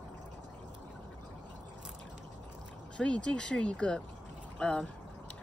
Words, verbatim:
所以这是一个呃